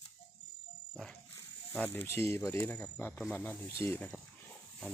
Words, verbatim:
ลาดนิ้วชี้พอดีนะครับลาดประมาณลาดนิ้วชี้นะครับ